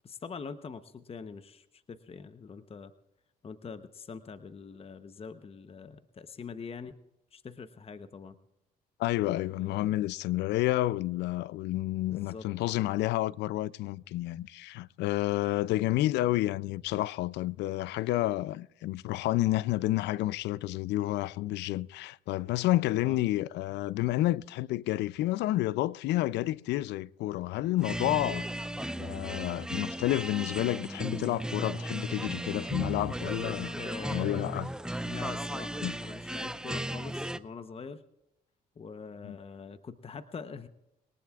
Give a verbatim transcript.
بس طبعا لو انت مبسوط يعني مش مش هتفرق، يعني لو انت لو انت بتستمتع بال... بالزو... بالتقسيمة دي يعني مش هتفرق في حاجة طبعا. ايوه ايوه، المهم الاستمراريه وال... وانك بالظبط. تنتظم عليها اكبر وقت ممكن يعني. آه، ده جميل قوي يعني بصراحه. طيب آه، حاجه مفرحاني ان احنا بينا حاجه مشتركه زي دي، وهو حب الجيم. طيب مثلا اه. كلمني، آه، بما انك بتحب الجري، في مثلا رياضات فيها جري كتير زي الكوره، هل الموضوع آه، مختلف بالنسبه لك؟ بتحب تلعب كوره، بتحب تجري كده في الملعب، ولا ولا لا؟ لا الصراحة كنت لعيب كورة خالص من وأنا صغير، وكنت حتى